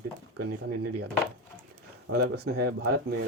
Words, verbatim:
करने का निर्णय लिया था। अगला प्रश्न है, भारत में